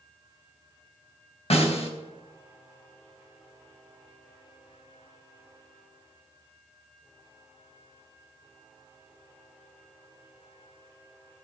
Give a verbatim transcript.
(no speech)